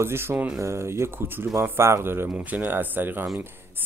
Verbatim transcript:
بازیشون یه کوچولو با هم فرق داره، ممکنه از طریق همین